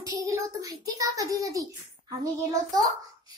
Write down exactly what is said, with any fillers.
कुठे गेलो होतो माहिती का? कधी कधी आम्ही गेलो होतो